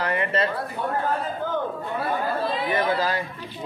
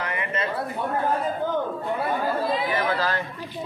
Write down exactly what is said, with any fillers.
Tax ये बताएं।